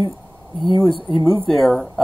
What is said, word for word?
He was he moved there.